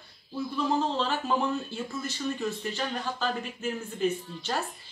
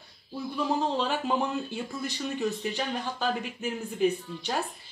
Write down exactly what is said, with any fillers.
Uygulamalı olarak mamanın yapılışını göstereceğim ve hatta bebeklerimizi besleyeceğiz.